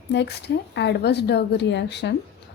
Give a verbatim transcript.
Next है adverse drug reaction.